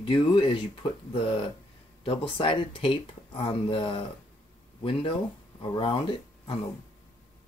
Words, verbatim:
do is you put the double-sided tape on the window around it, on the